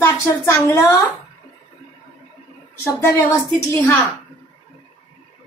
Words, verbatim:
अक्षर चांगलं, शब्द व्यवस्थित लिहा.